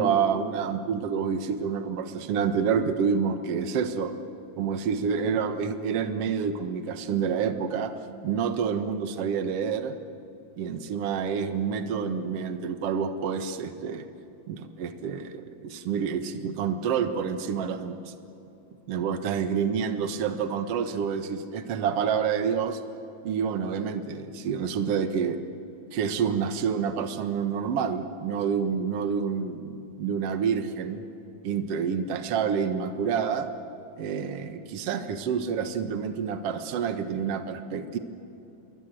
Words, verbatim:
A una, un punto que vos hiciste en una conversación anterior que tuvimos, que es eso, como decís, era, era el medio de comunicación de la época, no todo el mundo sabía leer y encima es un método mediante el cual vos podés este, este, exigir control por encima de los demás. Vos estás esgrimiendo cierto control si vos decís, esta es la palabra de Dios, y bueno, obviamente, si resulta de que Jesús nació de una persona normal, no de, un, no de, un, de una virgen intachable, inmaculada, eh, quizás Jesús era simplemente una persona que tenía una perspectiva